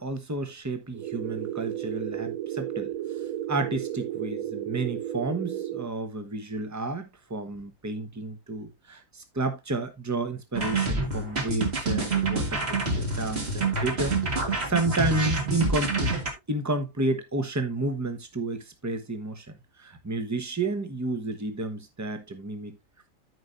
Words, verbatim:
also shape human cultural and subtle artistic ways. Many forms of visual art, from painting to sculpture, draw inspiration from waves and watercolors, dance and theater. Sometimes incorporate, incorporate ocean movements to express emotion. Musicians use rhythms that mimic